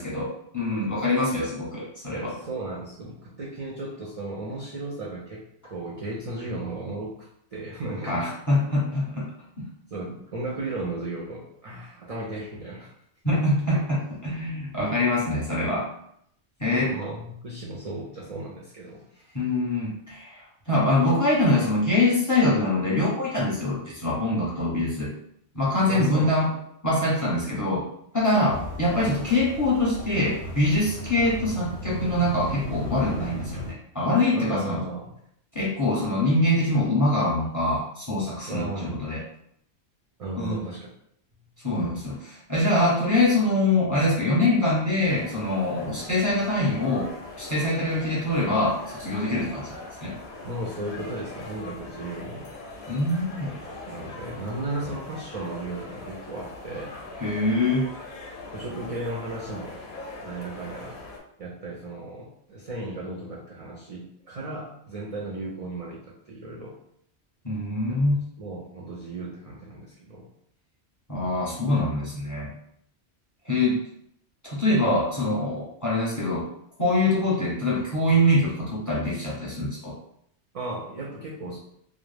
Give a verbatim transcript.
けど、うん、わかりますよ、すごく、それは。そうなんです。僕的にちょっとその面白さが結構芸術の授業の方がおもろくって、なんか、あそう音楽理論の授業も、あー頭痛いみたいな。わかりますね、それは。えまあ、福祉もそうじゃそうなんですけど。ー、うん。ただ、あの、僕がいたのはその芸術大学なので、両方いたんですよ、実は音楽と美術。まあ、完全あ、そうなんです。に分断はされてたんですけど、ただ、やっぱりちょっと傾向として、美術系と作曲の中は結構悪くないんですよね。あ、悪いっていうか、その、あ結構その人間的にも馬が合うのか、創作あ、するっていうことで。なるほど、うん。確かに。そうなんですよ。あじゃあ、とりあえずその、あれですか、よねんかんで、その、指定された単位を指定された領域で取れば卒業できるって感じなんですね。もうそういうことですね。音楽の授業に。うん。なので、なんならそのファッションの授業とか結構あって、へえ。服飾系の話も何年か前やったり、その繊維がどうとかって話から全体の流行にまで至っていろいろうーやって、ん。もう本当自由って感じなんですけど、ああ、そうなんですね。へえ、例えば、その、あれですけど、こういうところって、例えば教員免許とか取ったりできちゃったりするんですか？ああ、やっぱ結構